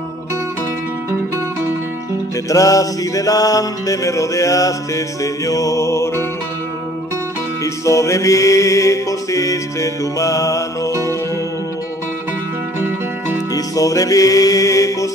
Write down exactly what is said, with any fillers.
Detrás y delante me rodeaste, Señor, y sobre mí pusiste tu mano, y sobre mí pusiste